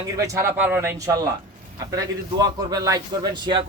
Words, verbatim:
জাহাঙ্গীর ভাই ছাড়া পারবে না ইনশাআল্লাহ। আপনারা কিন্তু দোয়া করবেন, লাইক করবেন, শেয়ার